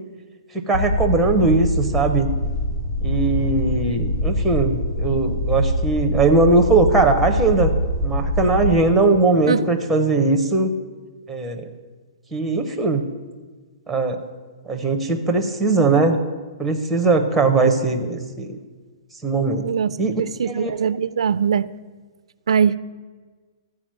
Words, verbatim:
ficar recobrando isso, sabe? E, enfim, eu, eu acho que. Aí meu amigo falou, cara, agenda, marca na agenda um momento pra te fazer isso, é, que, enfim, a, a gente precisa, né? Precisa cavar esse, esse, esse momento. Nossa, E, precisa, mas é bizarro, né? Ai,